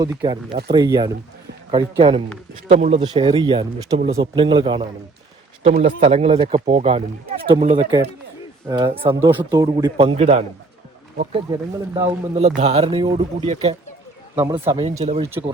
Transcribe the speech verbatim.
ചോദിക്കാനും യാത്ര ചെയ്യാനും കഴിക്കാനും ഇഷ്ടമുള്ളത് ഷെയർ ചെയ്യാനും ഇഷ്ടമുള്ള സ്വപ്നങ്ങൾ കാണാനും ഇഷ്ടമുള്ള സ്ഥലങ്ങളിലൊക്കെ പോകാനും ഇഷ്ടമുള്ളതൊക്കെ സന്തോഷത്തോടു കൂടി പങ്കിടാനും ഒക്കെ ജനങ്ങളുണ്ടാവും എന്നുള്ള ധാരണയോടുകൂടിയൊക്കെ നമ്മൾ സമയം ചിലവഴിച്ച്